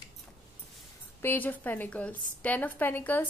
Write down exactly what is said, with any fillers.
Page of Pentacles, Ten of Pentacles,